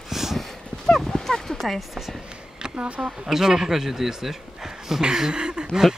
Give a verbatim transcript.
Tak, tak tutaj jesteś. No to... A trzeba pokazać, gdzie ty jesteś.